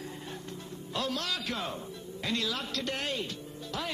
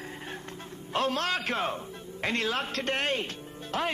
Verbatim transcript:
Oh, Marco, any luck today? I